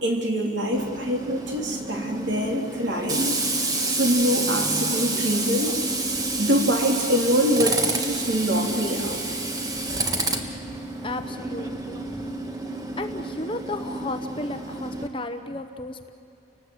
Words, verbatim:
In real life, I would just stand there crying for no absolute reason. The vibes alone would just knock me out. Absolutely. And you know the hospital hospitality of those